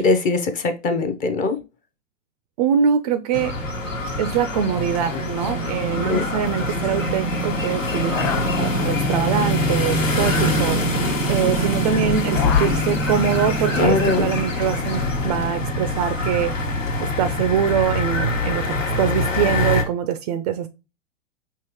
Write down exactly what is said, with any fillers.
Decir eso exactamente, ¿no? Uno, creo que es la comodidad, ¿no? Eh, no necesariamente ser auténtico quiere decir ser extravagante, exótico, eh, sino también el sentirse cómodo, porque esto Ujú. claramente va a ser va a expresar que estás seguro en en lo que te estás vistiendo y cómo te sientes